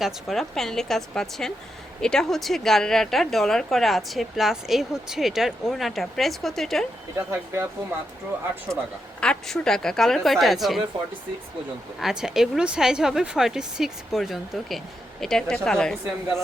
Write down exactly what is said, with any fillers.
কাজ করা প্যানেলে কাজ পাচ্ছেন। এটা হচ্ছে গারারাটা ডলার করা আছে, প্লাস এই হচ্ছে এটার ওড়নাটা। প্রাইস কত এটার? এটা থাকবে আপু মাত্র আটশো টাকা। আটশো টাকা। কালার কয়টা আছে? সাইজ হবে ছয়চল্লিশ পর্যন্ত। আচ্ছা, এগুলো সাইজ হবে ছয়চল্লিশ পর্যন্ত। ওকে, এটা একটা কালার।